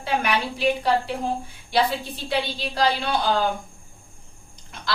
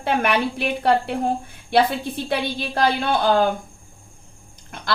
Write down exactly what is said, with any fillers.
manipulate करते हो या फिर किसी तरीके का यू नो